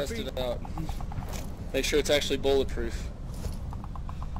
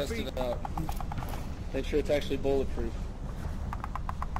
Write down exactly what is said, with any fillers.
Test it out. Make sure it's actually bulletproof.